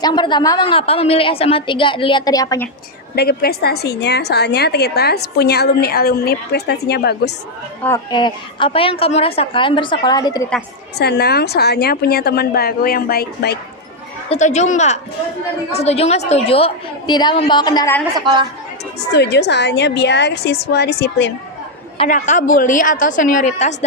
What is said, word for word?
Yang pertama, mengapa memilih S M A tiga? Dilihat dari apanya? Dari prestasinya, soalnya ternyata punya alumni-alumni prestasinya bagus. Oke, apa yang kamu rasakan bersekolah di Tritas? Senang, soalnya punya teman baru yang baik-baik. Setuju nggak? Setuju nggak setuju tidak membawa kendaraan ke sekolah? Setuju, soalnya biar siswa disiplin. Adakah bully atau senioritas